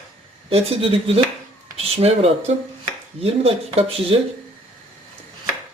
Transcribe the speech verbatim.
Eti düdüklüde pişmeye bıraktım. yirmi dakika pişecek.